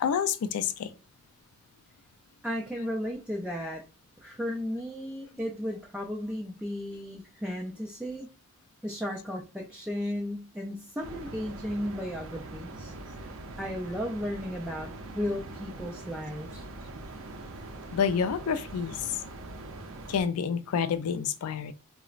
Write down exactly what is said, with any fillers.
allows me to escape. I can relate to that. For me, it would probably be fantasy, historical fiction, and some engaging biographies. I love learning about real people's lives. Biographies can be incredibly inspiring.